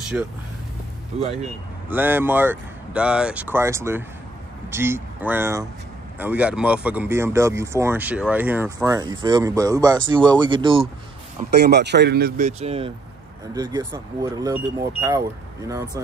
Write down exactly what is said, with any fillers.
Ship. We right here. Landmark, Dodge, Chrysler, Jeep, Ram. And we got the motherfucking B M W foreign shit right here in front, you feel me? But we about to see what we could do. I'm thinking about trading this bitch in and just get something with a little bit more power, you know what I'm saying?